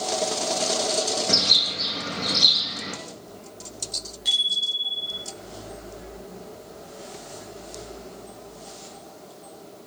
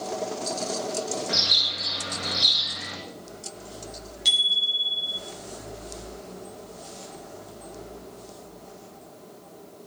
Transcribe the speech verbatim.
(no speech)